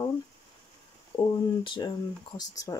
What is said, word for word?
und ähm, kostet zwei